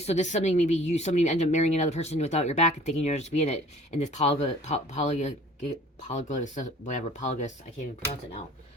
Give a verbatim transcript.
So this is something, maybe you, somebody end up marrying another person without your back and thinking you're just being it in this polygamous, poly, poly, polygamous, whatever, polygamous, I can't even pronounce it now.